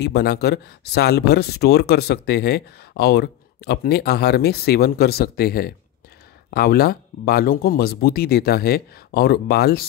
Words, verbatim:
बनाकर साल भर स्टोर कर सकते हैं और अपने आहार में सेवन कर सकते हैं। आंवला बालों को मजबूती देता है और बाल